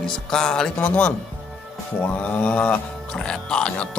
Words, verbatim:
sekali teman-teman. Wah, keretanya